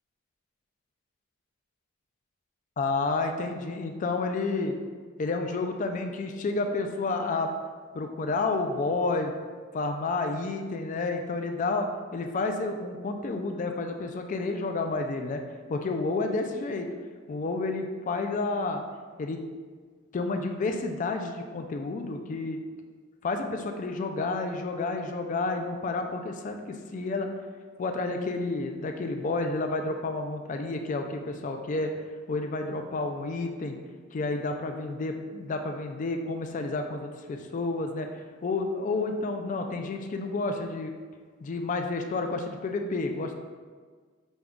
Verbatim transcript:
Ah, entendi. Então ele, ele é um jogo também que chega a pessoa a procurar o boy, farmar item, né? Então ele dá, ele faz um conteúdo, né? Faz a pessoa querer jogar mais dele, né? Porque o WoW é desse jeito. O WoW ele faz a, ele tem uma diversidade de conteúdo que faz a pessoa querer jogar e jogar e jogar e não parar, porque sabe que se ela for atrás daquele, daquele boss, ela vai dropar uma montaria, que é o que o pessoal quer, ou ele vai dropar um item que aí dá para vender, dá para vender, comercializar com outras pessoas, né? Ou, ou então, não, tem gente que não gosta de, de mais ver história, gosta de P V P, gosta